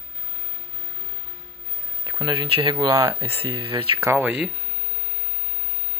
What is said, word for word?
E quando a gente regular esse vertical aí,